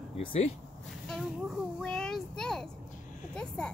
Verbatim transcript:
You see? And where is this? What is that?